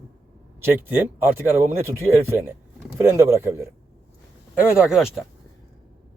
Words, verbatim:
çektim. Artık arabamı ne tutuyor? El freni. Freni de bırakabilirim. Evet arkadaşlar.